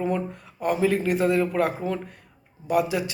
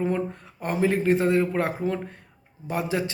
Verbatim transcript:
আক্রমণ, আওয়ামী লীগ নেতাদের উপর আক্রমণ, বাদ যাচ্ছে